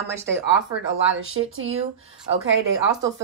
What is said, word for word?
much they offered a lot of shit to you. Okay, they also feel